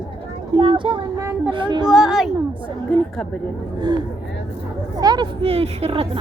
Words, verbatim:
ግን ይከበዳል። አሪፍ ሽርጥ